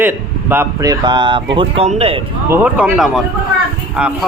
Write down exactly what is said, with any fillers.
বাপৰে বাপ বহুত কম দেই বহুত কম দামত আঠশ